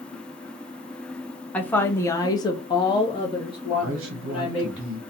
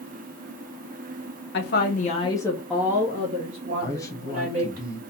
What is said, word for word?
I find the eyes of all others I wandered should when I like to made be